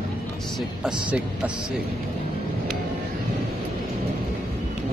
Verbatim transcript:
Asik, asik, asik.